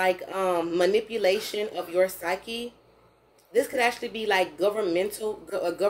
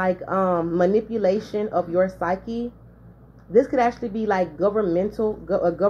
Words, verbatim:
like um, manipulation of your psyche. This could actually be like governmental, a